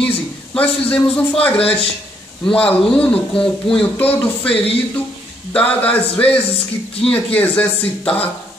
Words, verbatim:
quinze, nós fizemos um flagrante. Um aluno com o punho todo ferido, dadas as vezes que tinha que exercitar